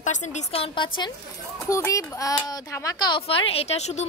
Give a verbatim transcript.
Percent discount পাচ্ছেন, খুবই ধামাকা অফার। এটা শুধু